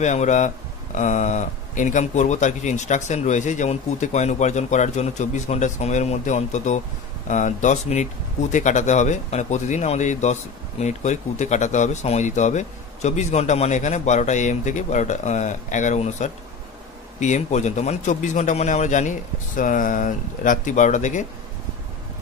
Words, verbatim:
আমরা ইনকাম করব তার কিছু ইনস্ট্রাকশন রয়েছে। যেমন কুতে কয়েন উপার্জন করার জন্য চব্বিশ ঘন্টা সময়ের মধ্যে অন্তত দশ মিনিট কুতে কাটাতে হবে, মানে প্রতিদিন আমাদের এই দশ মিনিট করে কুতে কাটাতে হবে, সময় দিতে হবে। চব্বিশ ঘন্টা মানে এখানে বারোটা এ এম থেকে বারোটা এগারো উনষাট পি এম পর্যন্ত, মানে চব্বিশ ঘন্টা মানে আমরা জানি রাত্রি বারোটা থেকে